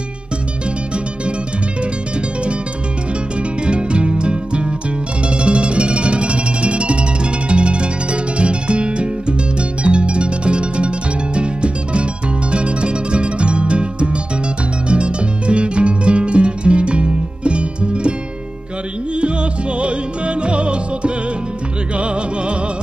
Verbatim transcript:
Cariñoso y meloso te entregaba